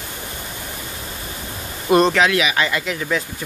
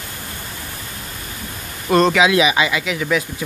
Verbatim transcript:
Oh, okay, Ali, I, I catch the best picture.